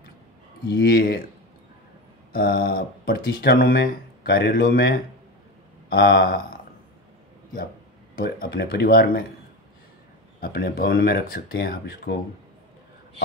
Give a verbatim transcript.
ये प्रतिष्ठानों में, कार्यालयों में आ, या पर, अपने परिवार में, अपने भवन में रख सकते हैं आप इसको।